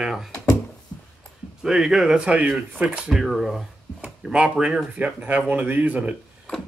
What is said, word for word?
Now, so there you go. That's how you fix your uh, your mop wringer if you happen to have one of these and it